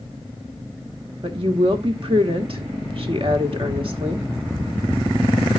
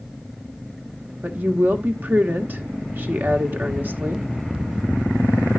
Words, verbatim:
"But you will be prudent?" she added earnestly.